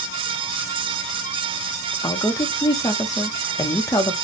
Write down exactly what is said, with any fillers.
I'll go to the police officer and you tell them